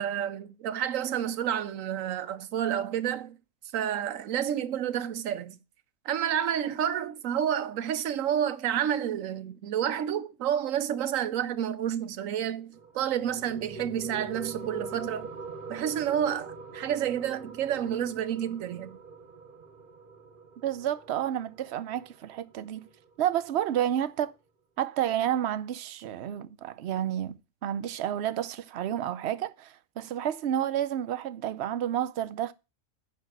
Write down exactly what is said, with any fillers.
آم، لو حد مثلا مسؤول عن آه، أطفال أو كده، فلازم يكون له دخل ثابت. أما العمل الحر فهو بحس إن هو كعمل لوحده هو مناسب مثلا لواحد ملهوش مسؤوليات، طالب مثلا بيحب يساعد نفسه كل فترة. بحس إن هو حاجة زي كده كده مناسبة ليه جدا يعني. بالظبط، اه انا متفقة معاكي في الحتة دي. لا بس برضو يعني حتى حتى يعني انا ما عنديش يعني ما عنديش اولاد اصرف عليهم او حاجة، بس بحس ان هو لازم الواحد ده يبقى عنده مصدر دخل